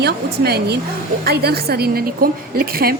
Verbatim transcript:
وثمانين. وايضا اختارينا لكم الكريم